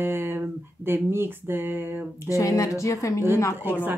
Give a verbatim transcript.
de mix, de, de... Și energie feminină acolo. Exact.